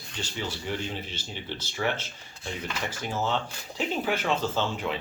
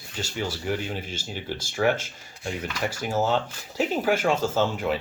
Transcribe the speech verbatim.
It just feels good, even if you just need a good stretch. Uh, you've been texting a lot. Taking pressure off the thumb joint.